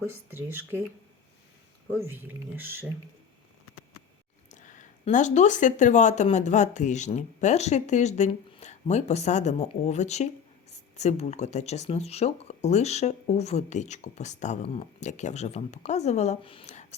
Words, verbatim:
ось трішки повільніше. Наш дослід триватиме два тижні. Перший тиждень ми посадимо овочі, цибульку та чесночок лише у водичку поставимо, як я вже вам показувала.